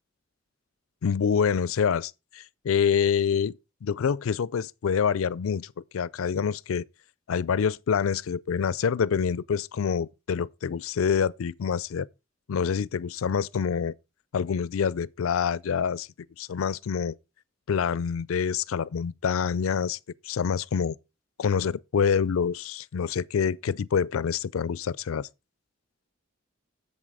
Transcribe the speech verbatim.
Bueno, Sebas, eh, yo creo que eso pues puede variar mucho, porque acá digamos que hay varios planes que se pueden hacer dependiendo pues como de lo que te guste a ti como hacer. No sé si te gusta más como algunos días de playa, si te gusta más como plan de escalar montañas, si te gusta más como conocer pueblos, no sé qué, qué tipo de planes te puedan gustar, Sebas.